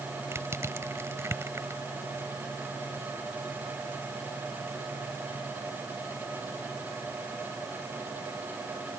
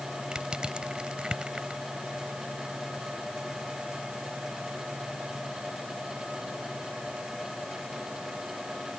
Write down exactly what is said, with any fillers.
(no speech)